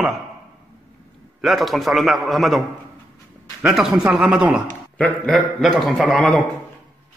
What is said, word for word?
là. Là, t'es en train de faire le ramadan. Là, t'es en train de faire le ramadan, là. Là, là, là t'es en train de faire le ramadan.